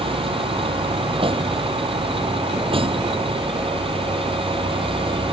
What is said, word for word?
(no speech)